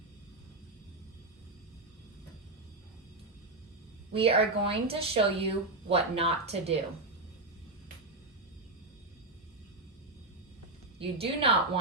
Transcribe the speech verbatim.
We are going to show you what not to do. You do not want